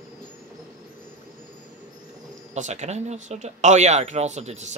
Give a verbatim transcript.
Also, can I also do... Oh, yeah, I can also do the